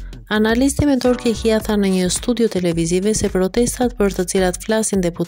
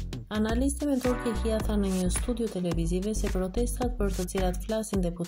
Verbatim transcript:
Analistë mendor ke Kia thanë në një studio televizive se protestat për të cilat flasin deputetët